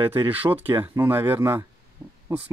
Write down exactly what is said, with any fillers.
этой решетки, ну, наверное, ну,